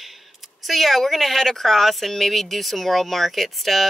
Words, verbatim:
So yeah, we're gonna head across and maybe do some World Market stuff.